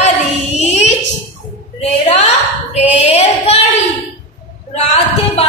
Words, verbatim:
Reach RERA रेलगाड़ी। रात के